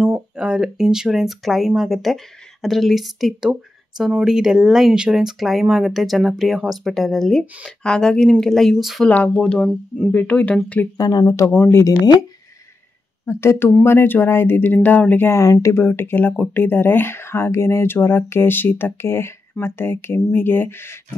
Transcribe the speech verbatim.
Insurance claim ಆಗುತ್ತೆ, ಅದರ list ಇತ್ತು. ಸೊ ನೋಡಿ, ಇದೆಲ್ಲ ಇನ್ಶೂರೆನ್ಸ್ ಕ್ಲೈಮ್ ಆಗುತ್ತೆ ಜನಪ್ರಿಯ ಹಾಸ್ಪಿಟಲಲ್ಲಿ. ಹಾಗಾಗಿ ನಿಮಗೆಲ್ಲ ಯೂಸ್ಫುಲ್ ಆಗ್ಬೋದು ಅಂದ್ಬಿಟ್ಟು ಇದೊಂದು ಕ್ಲಿಪ್ನ ನಾನು ತೊಗೊಂಡಿದ್ದೀನಿ. ಮತ್ತು ತುಂಬಾ ಜ್ವರ ಇದ್ದಿದ್ದರಿಂದ ಅವಳಿಗೆ ಆ್ಯಂಟಿಬಯೋಟಿಕ್ ಎಲ್ಲ ಕೊಟ್ಟಿದ್ದಾರೆ. ಹಾಗೆಯೇ ಜ್ವರಕ್ಕೆ, ಶೀತಕ್ಕೆ ಮತ್ತು ಕೆಮ್ಮಿಗೆ